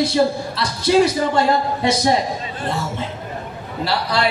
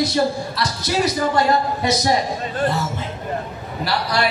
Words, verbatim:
As James Trabalha has said, wow, na